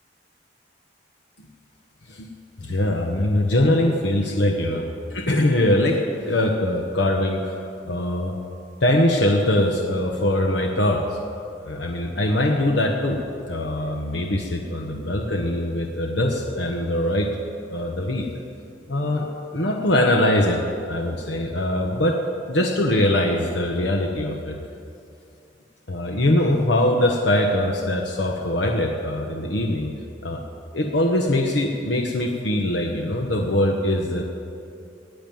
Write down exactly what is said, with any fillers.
Yeah, and journaling feels like a yeah, like uh, carving uh, tiny shelters uh, for my thoughts. I mean, I might do that too. Uh, maybe sit on the balcony with the dust and write uh, the week. Uh, Not to analyze it, I would say, uh, but just to realize the reality of it. Uh, you know how the sky turns that soft violet uh, in the evening. Uh, it always makes it makes me feel like you know the world is